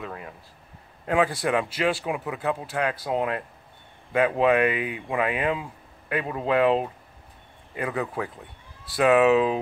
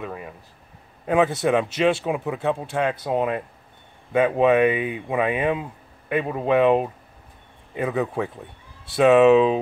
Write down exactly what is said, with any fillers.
other ends. And like I said, I'm just going to put a couple tacks on it. That way, when I am able to weld, it'll go quickly. So